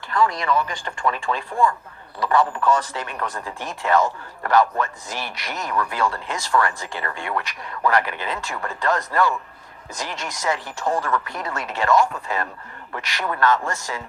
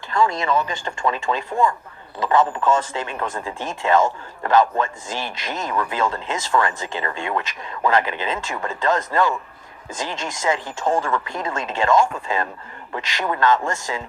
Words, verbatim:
County in August of twenty twenty-four. The probable cause statement goes into detail about what Z G revealed in his forensic interview, which we're not going to get into, but it does note Z G said he told her repeatedly to get off of him, but she would not listen,